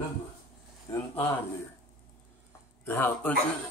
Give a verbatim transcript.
in an arm here. Now,